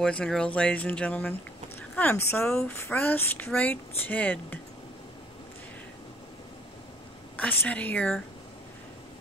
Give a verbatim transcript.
Boys and girls, ladies and gentlemen, I'm so frustrated. I sat here